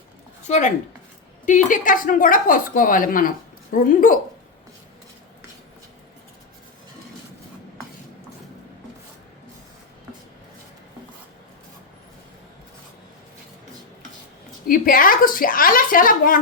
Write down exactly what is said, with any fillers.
చూడండి, tea decoction కూడా పోసుకోవాలి మనం రెండు. ఈ ప్యాక్ చాలా చాలా బాగుంటుంది.